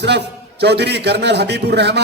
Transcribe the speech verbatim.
Ashraf Chaudhary, colonel Habibur Rahman.